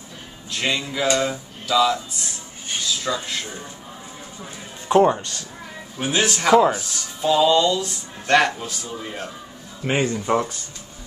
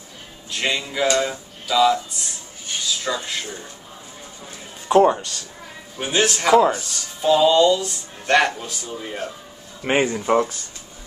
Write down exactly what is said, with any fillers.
Jenga dots structure. Of course. When this house falls, that will still be up. Amazing, folks.